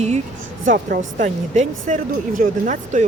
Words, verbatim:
Завтра останній день в середу і вже одинадцятого